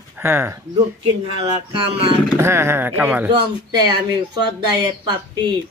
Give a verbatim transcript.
হ্যাঁ দক্ষিণ হালা কামাল হ্যাঁ হ্যাঁ কামাল জমতে আমি সদায়ে পাতি